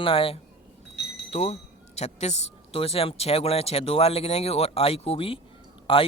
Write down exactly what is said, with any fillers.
करना है तो छत्तीस, तो इसे हम छः गुणा छः दो बार लिख देंगे और आई को भी आई